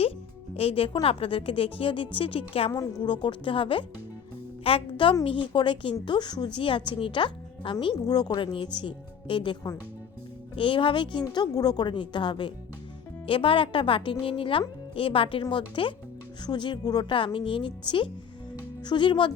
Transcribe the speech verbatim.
এই দেখুন আপনাদেরকে দেখিয়ে দিচ্ছি ঠিক কেমন গুঁড়ো করতে হবে। একদম মিহি করে কিন্তু সুজি আর চিনিটা আমি গুঁড়ো করে নিয়েছি। এই দেখুন এইভাবেই কিন্তু গুঁড়ো করে নিতে হবে। এবার একটা বাটি নিয়ে নিলাম, এই বাটির মধ্যে সুজির গুঁড়োটা আমি নিয়ে নিচ্ছি। সুজির মধ্যে